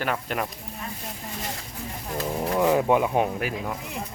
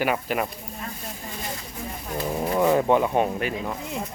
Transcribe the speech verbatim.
จะนับจะนับโอ้ยบอละห้องได้นี่เนาะ